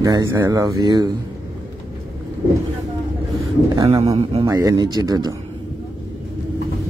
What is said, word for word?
Guys, I love you. Ana mama energy dodo.